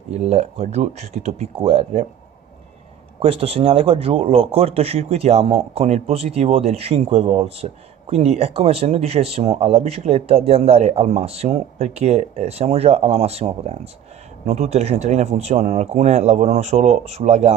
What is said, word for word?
il, qua giù c'è scritto P Q R. Questo segnale qua giù lo cortocircuitiamo con il positivo del cinque volt, quindi è come se noi dicessimo alla bicicletta di andare al massimo, perché eh, siamo già alla massima potenza. Non tutte le centraline funzionano, alcune lavorano solo sulla gamma